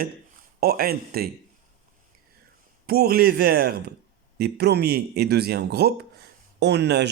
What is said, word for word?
O N T. Pour les verbes des premiers et deuxième groupes, on ajoute